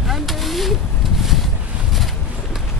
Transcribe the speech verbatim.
underneath.